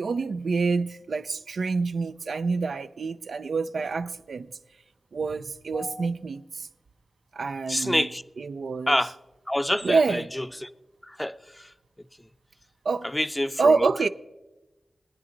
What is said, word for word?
The only weird, like strange meat I knew that I ate, and it was by accident, was it was snake meat, and Snake. it was Ah, I was just saying it yeah. like jokes. Okay. Oh, Have you eaten oh, frog? okay.